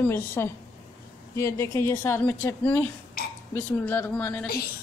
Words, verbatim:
मिर्च है। ये देखें, ये साथ में चटनी। बिस्मिल्लाहिर्रहमानिर्रहीम।